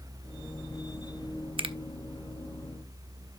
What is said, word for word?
(no speech)